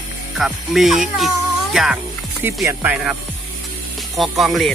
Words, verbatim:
ครับมีอีกอย่างที่เปลี่ยนไปนะครับคอกองเลด